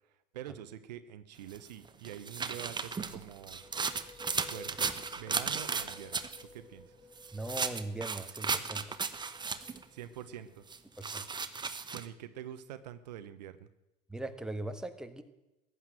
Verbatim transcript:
Pero yo sé que en Chile sí, y hay un debate así como fuerte, verano o invierno. ¿Tú qué piensas? No, invierno, cien por ciento. cien por ciento. cien por ciento. Bueno, ¿y qué te gusta tanto del invierno? Mira, es que lo que pasa es que aquí